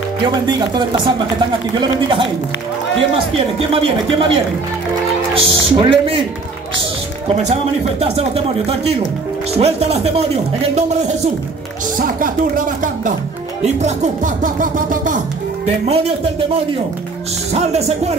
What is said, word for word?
Dios bendiga a todas estas almas que están aquí. Dios les bendiga a ellos. ¿Quién más viene? ¿Quién más viene? ¿Quién más viene? Suéleme. Comenzaron a manifestarse los demonios. Tranquilo. Suelta los demonios en el nombre de Jesús. Saca tu rabacanda. Y pa, pa, pa, pa, pa, pa. Demonios del demonio. Sal de ese cuerpo.